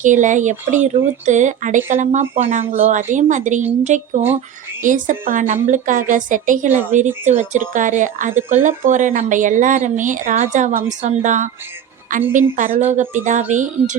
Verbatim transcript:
வாழ்க்கையில் எப்படி ரூத்து அடைக்கலமாக போனாங்களோ அதே மாதிரி இன்றைக்கும் ஏசப்பா நம்மளுக்காக செட்டைகளை விரித்து வச்சுருக்காரு. அதுக்குள்ளே போகிற நம்ம எல்லாருமே ராஜா வம்சம்தான். அன்பின் பரலோக பிதாவே, இன்று